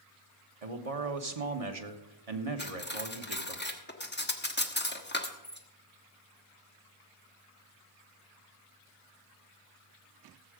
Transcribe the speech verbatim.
I will borrow a small measure and measure it while you giggle.